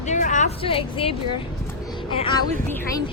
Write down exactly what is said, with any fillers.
They were after Xavier, and I was behind him.